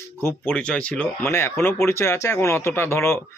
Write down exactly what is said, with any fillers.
খুব পরিচয় ছিল, মানে এখনও পরিচয় আছে, এখন অতটা ধরো